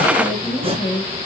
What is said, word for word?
Making shape